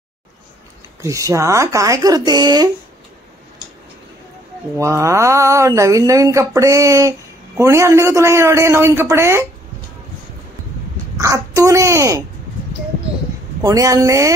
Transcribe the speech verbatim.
क्रिशा काय करते? वाव, नवीन नवीन कपडे. कोणी आणले ग तुला हे एवढे नवीन कपडे? आतूने. कोणी आणले?